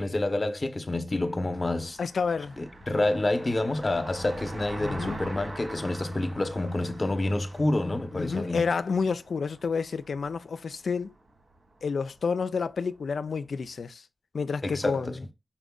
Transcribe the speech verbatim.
de la Galaxia, que es un estilo como más Ahí está, a ver. eh, ra- light, digamos, a, a Zack Snyder en Superman, que, que son estas películas como con ese tono bien oscuro, ¿no? Me parece a Ujú, mí. Era muy oscuro. Eso te voy a decir que Man of, of Steel, eh, los tonos de la película eran muy grises. Mientras que Exacto, sí. con,